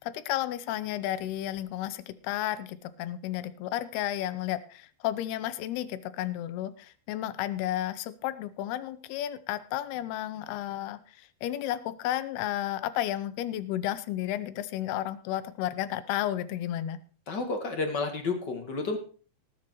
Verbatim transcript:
Tapi kalau misalnya dari lingkungan sekitar gitu kan, mungkin dari keluarga yang ngelihat hobinya Mas ini gitu kan dulu, memang ada support, dukungan mungkin atau memang, eee, ini dilakukan, eee, apa ya, mungkin di gudang sendirian gitu sehingga orang tua atau keluarga nggak tahu gitu, gimana? Tahu kok Kak, dan malah didukung. Dulu tuh